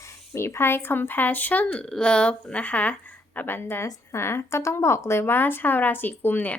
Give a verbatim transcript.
มีไพ่ compassion love นะคะ abundance นะก็ต้องบอกเลยว่าชาวราศีกุมเนี่ย